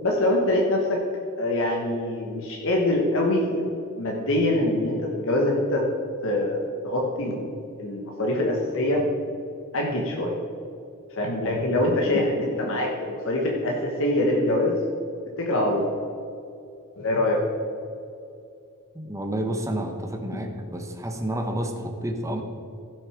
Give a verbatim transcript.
بس لو أنت لقيت نفسك آآ يعني مش قادر أوي ماديًا إن أنت تتجوّزها إن أنت ت تغطّي ال المصاريف الأساسية، أجّل شوية فاهم، لكن لو أنت شايف إن أنت معاك المصاريف الأساسية للجواز، اتّكل على الله، والّا إيه رأيك؟ والله بص انا اتفق معاك، بس حاسس ان انا خلاص اتحطيت في امر